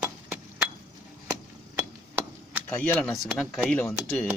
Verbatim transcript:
கையால் நசுக்குனா கையில் வந்துட்டு